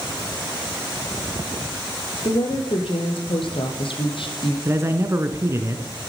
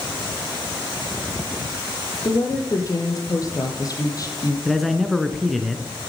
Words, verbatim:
The letter for Jane's post office reached you. But as I never repeated it,